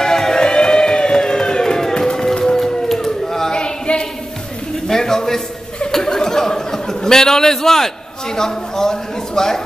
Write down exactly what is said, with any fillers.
Man always... Man always what? Cheat on his wife.